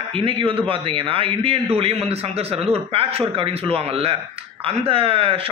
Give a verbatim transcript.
இன்றைக்கி வந்து பார்த்தீங்கன்னா இந்தியன் டூலையும் வந்து சங்கர் சார் வந்து ஒரு பேட்ச் ஒர்க் அப்படின்னு சொல்லுவாங்கல்ல, அந்த